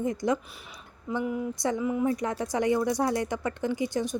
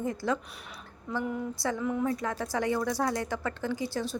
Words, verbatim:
घेतलं. मग चला मग म्हटलं आता चला एवढं झालं आहे तर पटकन किचनसुद्धा